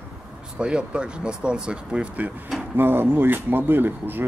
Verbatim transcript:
Стоят также на станциях пэ эф тэ. На многих моделях уже